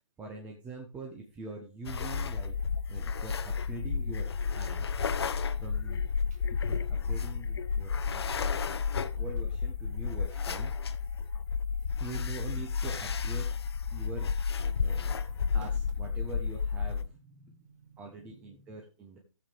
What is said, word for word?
For an example, if you are using like uh, if you are upgrading your app from if you are upgrading your app from old version to new version, you no need to upgrade your uh, task whatever you have already entered in the